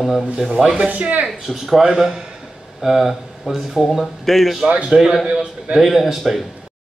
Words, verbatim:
Dan moet je even liken, subscriben. Uh, wat is die volgende? Delen. Delen, delen en spelen.